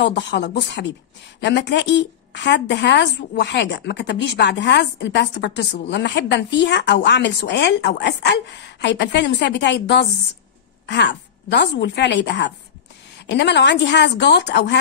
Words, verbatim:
اوضحها لك. بص حبيبي، لما تلاقي حد هاز وحاجه ما كتبليش بعد هاز الباست بارتيسيبل، لما احب انفيها او اعمل سؤال او اسال هيبقى الفعل المساعد بتاعي does have، does والفعل يبقى have. انما لو عندي has got او